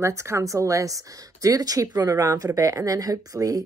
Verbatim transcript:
let's cancel this, do the cheap run around for a bit, and then hopefully